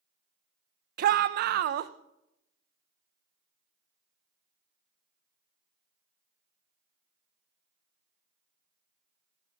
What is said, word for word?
Come on!